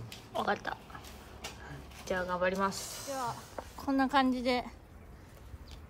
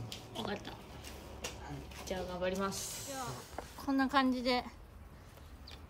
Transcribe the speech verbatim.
分かった。じゃあ頑張ります。ではこんな感じで